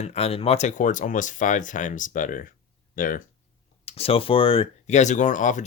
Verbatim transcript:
And on the multi-core, it's almost five times better there. So for you guys who are going off of